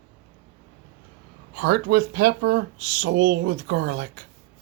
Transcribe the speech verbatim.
Heart with pepper, soul with garlic.